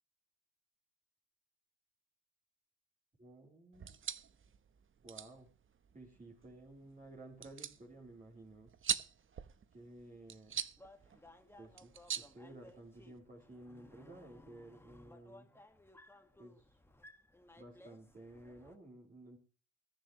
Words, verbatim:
Wow. Pues sí, fue una gran trayectoria, me imagino, que pues sí, usted durar tanto tiempo así en una empresa debe ser un, pues, bastante, ¿no? Un- un-